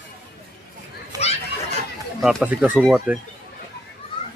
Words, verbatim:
आता शिका सुरुवात आहे.